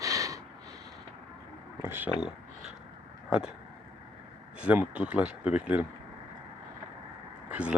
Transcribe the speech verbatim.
Maşallah. Hadi. Size mutluluklar bebeklerim. Kızlar.